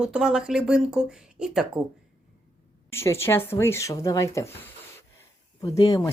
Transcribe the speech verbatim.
готувала хлібинку і таку. Що час вийшов, давайте подивимось.